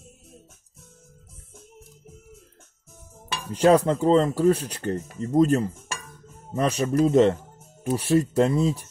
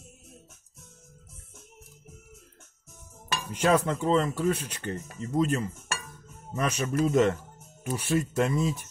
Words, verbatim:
Сейчас накроем крышечкой и будем наше блюдо тушить, томить